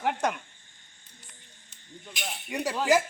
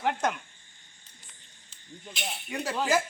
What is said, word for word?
வட்டம் இந்த